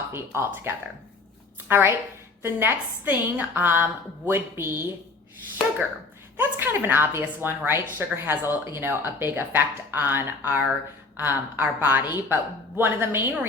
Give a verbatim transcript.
coffee altogether. All right, the next thing um, would be sugar. That's kind of an obvious one, right? Sugar has a, you know, a big effect on our, um, our body, but one of the main reasons